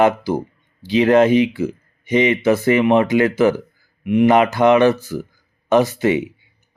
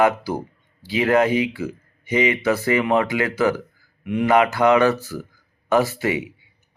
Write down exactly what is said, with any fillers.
लागतो. गिऱ्हाईक हे तसे म्हटले तर नाठाळच असते.